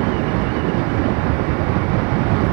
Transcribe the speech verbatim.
(no speech)